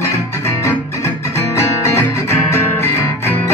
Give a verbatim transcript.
(no speech)